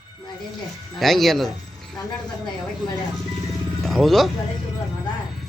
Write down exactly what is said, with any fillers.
ಹೆಂಗೆ ಏನದು ಹೌದು